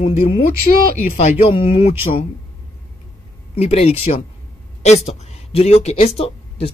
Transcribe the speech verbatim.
hundir mucho y falló mucho mi predicción. Esto, yo digo que esto